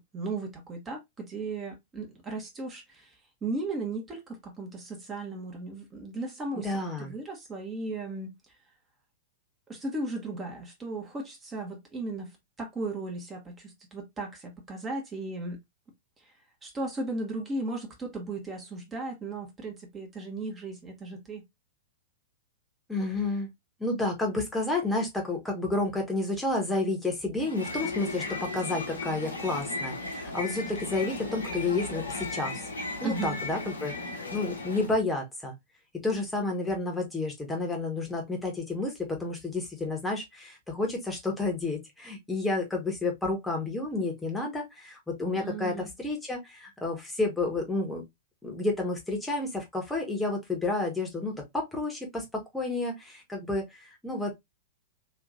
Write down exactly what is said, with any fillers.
новый такой этап, где м, растешь не именно не только в каком-то социальном уровне, в- для самой себя ты Да. выросла, и м, что ты уже другая, что хочется вот именно в такой роли себя почувствовать, вот так себя показать, и м, что особенно другие, может, кто-то будет и осуждать, но, в принципе, это же не их жизнь, это же ты. Мгм. Ну да, как бы сказать, знаешь, так, э, как бы громко это ни звучало, заявить о себе не в том смысле, что показать, какая я классная, а вот все-таки заявить о том, кто я есть вот сейчас. Ну Мгм. так, да, как бы, ну, не бояться. И то же самое, наверное, в одежде. Да, наверное, нужно отметать эти мысли, потому что действительно, знаешь, да хочется что-то одеть. И я как бы себя по рукам бью, нет, не надо. Вот у меня какая-то М. встреча, э, все бы, вот, ну, где-то мы встречаемся в кафе, и я вот выбираю одежду, ну, так попроще, поспокойнее, как бы, ну, вот